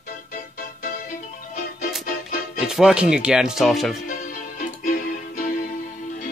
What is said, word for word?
It's working again, sort of.